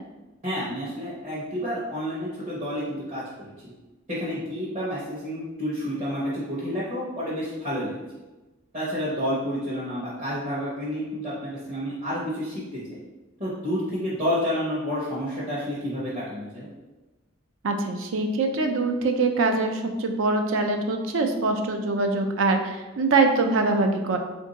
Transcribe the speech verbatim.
হ্যাঁ, আমি আসলে এক দুই বার অনলাইনে ছোট দলে কিন্তু কাজ করেছি। সেখানে গিট বা মেসেজিং টুল শুরুতে আমার কাছে কঠিন লাগলেও পরে বেশ ভালো লেগেছে। তাছাড়া দল পরিচালনা বা কাজ ভাগাভাগি নিয়ে কিন্তু আপনার কাছ থেকে আমি আরো কিছু শিখতে চাই। তো দূর থেকে দল চালানোর বড় সমস্যাটা আসলে কিভাবে কাটানো যায়? আচ্ছা, সেই ক্ষেত্রে দূর থেকে কাজের সবচেয়ে বড় চ্যালেঞ্জ হচ্ছে স্পষ্ট যোগাযোগ আর দায়িত্ব ভাগাভাগি করা।